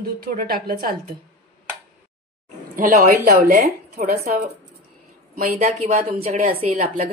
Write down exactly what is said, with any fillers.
दूध थोडं टाकलं चालतं. ह्याला ऑइल लावलंय. थोडासा मैदा किंवा तुमच्याकडे असेल आपल्या